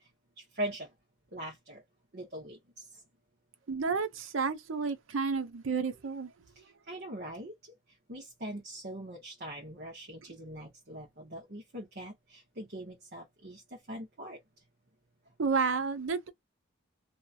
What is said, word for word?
Friendship, laughter, little wins. That's actually kind of beautiful. I know, right? We spend so much time rushing to the next level that we forget the game itself is the fun part. Wow, that